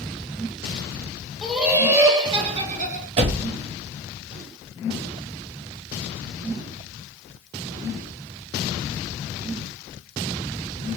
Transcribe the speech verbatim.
(no speech)